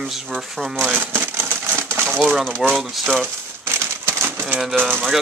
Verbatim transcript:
We're from like all around the world and stuff, and um, I got